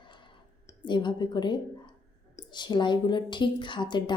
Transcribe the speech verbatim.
এভাবে করে সেলাইগুলো ঠিক হাতের